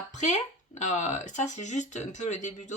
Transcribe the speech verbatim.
Après, euh, ça c'est juste un peu le début